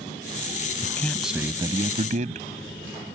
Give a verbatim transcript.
Can't say that he ever did.